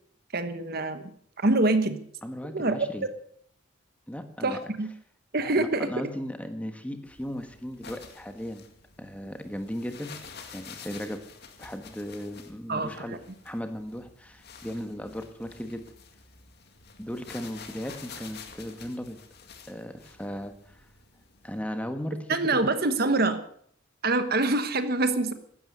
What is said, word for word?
كان آه، عمرو واكد. عمرو واكد نهار عشري. أبيض، لا انا تحفة. انا أنا قصدي ان ان في في ممثلين دلوقتي حاليا آه، جامدين جدا. يعني سيد رجب حد ملوش اه حل، طبعا. محمد ممدوح بيعمل ادوار بطولة كتير جدا. دول كانوا بداياتهم كانت ابراهيم الابيض. آه، ف انا انا اول مرة تيجي استنى، كده. وباسم سمرة. انا انا بحب باسم سمرة.